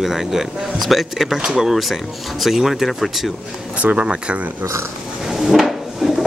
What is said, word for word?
that good. But back to what we were saying. So he wanted dinner for two. So we brought my cousin. Ugh.